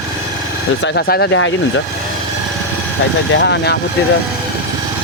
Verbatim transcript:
side side side देखाइदिनुहुन्छ side side देखा अनि आफूतिर